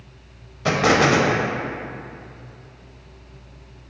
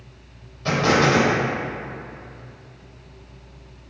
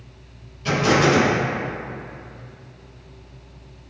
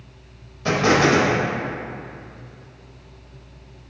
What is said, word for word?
(no speech)